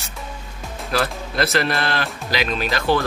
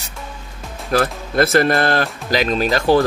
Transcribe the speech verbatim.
Rồi, lớp sơn uh, len của mình đã khô rồi.